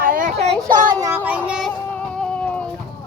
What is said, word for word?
Para sa Sona, kay Nes.